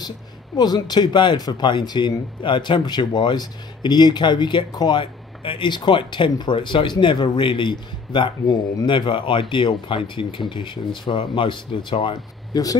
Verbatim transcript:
wasn't too bad for painting uh, temperature wise. In the U K we get quite it's quite temperate, so it's never really that warm, never ideal painting conditions for most of the time. You'll see